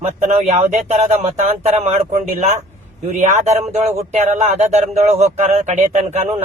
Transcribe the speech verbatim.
ಮತ್ತ ನಾವ್ ಯಾವ್ದೇ ತರದ ಮತಾಂತರ ಮಾಡ್ಕೊಂಡಿಲ್ಲ. ಇವ್ರು ಯಾವ ಧರ್ಮದೊಳಗ್ ಹುಟ್ಟ್ಯಾರಲ್ಲ ಅದ ಧರ್ಮದೊಳಗ್ ಹೋಗ್ತಾರ ಕಡೆ ತನಕನು.